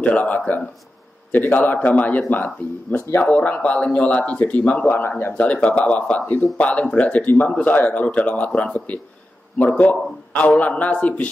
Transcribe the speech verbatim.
dalam agama. Jadi kalau ada mayat mati, mestinya orang paling nyolati jadi imam itu anaknya. Misalnya bapak wafat, itu paling berat jadi imam itu saya kalau dalam aturan fikih. Mergo aulan nasi bis